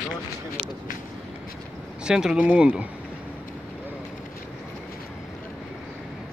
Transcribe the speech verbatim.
Centro do mundo.